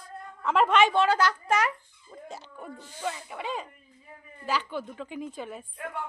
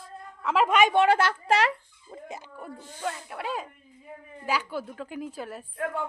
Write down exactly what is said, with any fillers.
আমার ভাই বড় ডাক্তার, দেখো দুটো একেবারে, দেখো দুটোকে নিয়ে চলে এসছে।